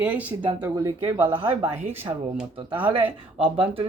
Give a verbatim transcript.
এই সিদ্ধান্তগুলিকে বলা হয় বাহ্যিক সার্বভৌমত্ব। তাহলে অভ্যন্তরীণ